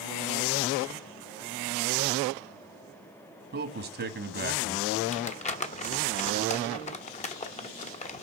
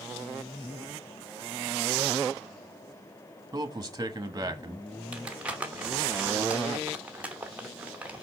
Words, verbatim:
Philip was taken aback.